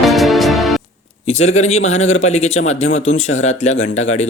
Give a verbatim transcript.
इचलकरंजी महानगरपालिकेच्या माध्यमातून शहरातल्या घंटागाडी